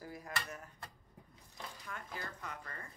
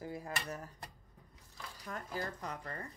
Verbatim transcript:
So we have the hot air popper.